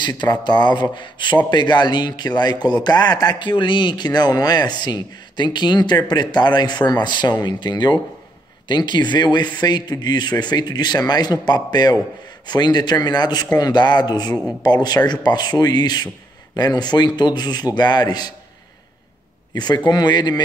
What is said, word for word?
se tratava, só pegar link lá e colocar, ah, tá aqui o link. Não, não é assim. Tem que interpretar a informação, entendeu? Tem que ver o efeito disso. O efeito disso é mais no papel. Foi em determinados condados. O, o Paulo Sérgio passou isso, né? Não foi em todos os lugares. E foi como ele mesmo